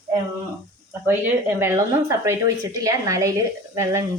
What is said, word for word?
അപ്പോൾ ഇതിൽ വെള്ളമൊന്നും സെപ്പറേറ്റ് ഒഴിച്ചിട്ടില്ല, എന്നാലും അതിൽ വെള്ളം ഉണ്ട്.